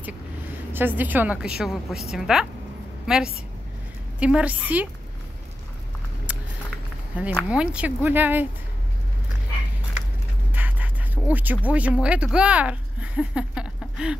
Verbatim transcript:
Сейчас девчонок еще выпустим, да? Мерси. Ты мерси. Лимончик гуляет. Да-да-да. Ой, боже мой, Эдгар.